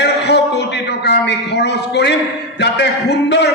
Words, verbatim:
ডেৰশ কোটি টকা আমি খৰচ কৰিম যাতে সুন্দৰ